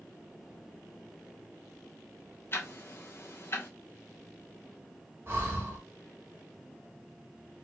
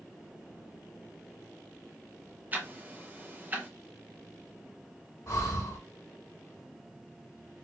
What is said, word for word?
(no speech)